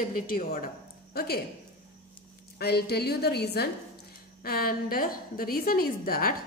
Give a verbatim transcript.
stability order. Okay, I'll tell you the reason, and uh, the reason is that